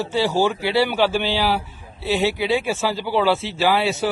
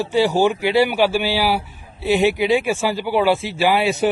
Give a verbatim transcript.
ਤੇ ਹੋਰ ਕਿਹੜੇ ਮੁਕੱਦਮੇ ਆ, ਇਹ ਕਿਹੜੇ ਕੇਸਾਂ 'ਚ ਭਗੌੜਾ ਸੀ ਜਾਂ ਇਸ